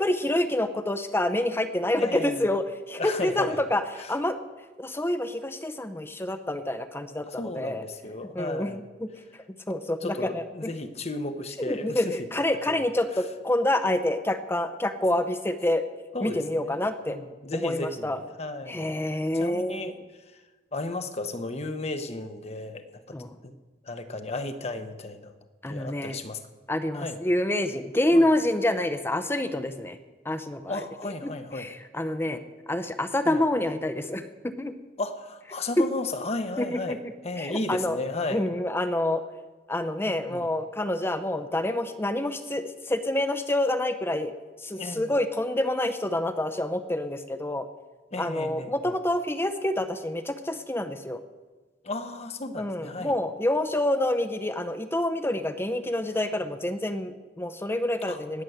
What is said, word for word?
ぱりひろゆきのことしか目に入ってないわけですよ。東出さんとかあんまそういえば東出さんも一緒だったみたいな感じだったので。そうなんですよ。うん、そうそう。ちょっとぜひ注目して彼彼にちょっと今度はあえて脚光脚光を浴びせて見てみようかなって思いました。はい、へえ。ちなみにありますか、その有名人でなんか誰かに会いたいみたいなあのね、あります、はい、有名人、芸能人じゃないです、アスリートですね、私の場合。はいはいはい。あのね、私浅田真央に会いたいです。あ、浅田真央さん、はいはいはい、えー、いいですね。はい。うん、あのあのね、うん、もう彼女はもう誰も何も説明の必要がないくらい す, すごいとんでもない人だなと私は思ってるんですけど、えー、あのもともとフィギュアスケート私めちゃくちゃ好きなんですよ。ああ、そうなんですね。うん、はい、もう幼少の右利り、あの伊藤みどりが現役の時代からも全然もうそれぐらいから全然見